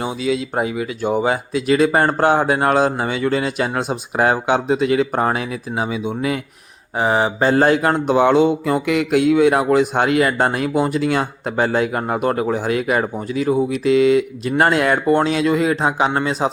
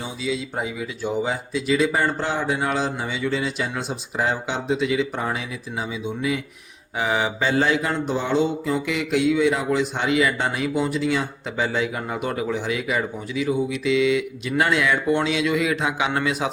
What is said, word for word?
ਆਉਂਦੀ ਹੈ ਜੀ ਪ੍ਰਾਈਵੇਟ ਜੌਬ ਹੈ। ਤੇ ਜਿਹੜੇ ਭੈਣ ਭਰਾ ਸਾਡੇ ਨਾਲ ਨਵੇਂ ਜੁੜੇ ਨੇ ਚੈਨਲ ਸਬਸਕ੍ਰਾਈਬ ਕਰ ਦਿਓ, ਤੇ ਜਿਹੜੇ ਪੁਰਾਣੇ ਨੇ ਤੇ ਨਵੇਂ ਦੋਨੇ ਬੈਲ ਆਈਕਨ ਦਬਾ ਲਓ, ਕਿਉਂਕਿ ਕਈ ਵਾਰਾਂ ਕੋਲੇ ਸਾਰੀ ਐਡਾਂ ਨਹੀਂ ਪਹੁੰਚਦੀਆਂ ਤਾਂ ਬੈਲ ਆਈਕਨ ਨਾਲ ਤੁਹਾਡੇ ਕੋਲੇ ਹਰੇਕ ਐਡ ਪਹੁੰਚਦੀ ਰਹੂਗੀ। ਤੇ ਜਿਨ੍ਹਾਂ ਨੇ ਐਡ ਪਵਾਉਣੀ ਹੈ ਜੋ ਹੇਠਾਂ ਇਕਾਨਵੇਂ ਸੱਤ